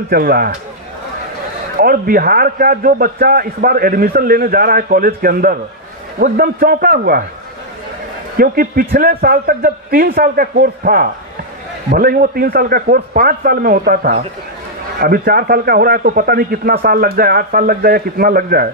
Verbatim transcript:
चल रहा है और बिहार का जो बच्चा इस बार एडमिशन लेने जा रहा है कॉलेज के अंदर वो एकदम चौंका हुआ है, क्योंकि पिछले साल तक जब तीन साल का कोर्स था, भले ही वो तीन साल का कोर्स पांच साल में होता था, अभी चार साल का हो रहा है तो पता नहीं कितना साल लग जाए, आठ साल लग जाए या कितना लग जाए।